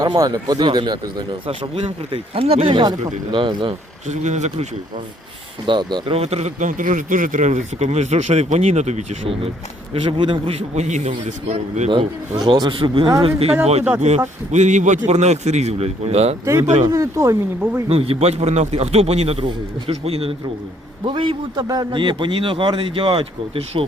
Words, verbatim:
Нормально, подійдемо якось до нього. Саша, будемо крутити? А не будемо крутити, да, да. Щось люди не закручують, правда? Да, да. Треба там теж треба, сука, ми що не по ній на тобі чи що? Ми вже будемо кручити по ній, нам буде скоро. Да? Жорстко. Ну що, будемо жорстко їбати, будемо їбати порноактрисів, блядь. Да? Та і по ній не той мені, бо ви... Ну, їбать порноактрисів. А хто по ній не трогає? Хто ж по ній не трогає? Бо ви їбуть тебе на... Ні, по ній не гарний дядько, ти що?